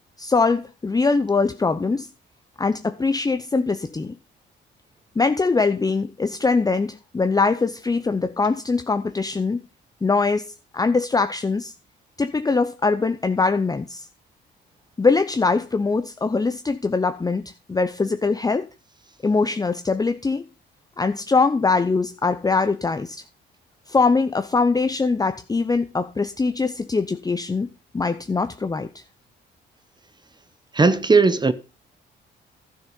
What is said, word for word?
solve real world problems, and appreciate simplicity. Mental well being is strengthened when life is free from the constant competition, noise, and distractions typical of urban environments. Village life promotes a holistic development where physical health, emotional stability, and strong values are prioritized, forming a foundation that even a prestigious city education might not provide. Healthcare is